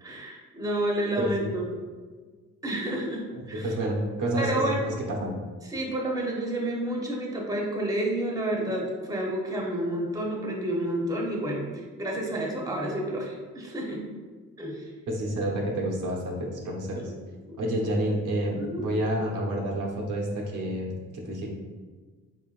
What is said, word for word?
No, lo Pero sí, lamento. y pues bueno, cosas, Pero cosas bueno, pues que pasan. sí, por lo menos yo sí amé mucho mi etapa del colegio, la verdad fue algo que amé un montón, aprendí un montón y bueno, gracias a eso ahora soy profe. Pues sí, se nota que te gustó bastante tus profesores. Oye, Janine, eh, Ujú. voy a, a guardar la foto esta que, que te dije